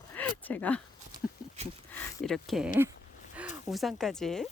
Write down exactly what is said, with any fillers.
제가 이렇게 우산까지